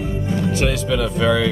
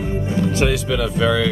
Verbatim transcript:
Today's been a very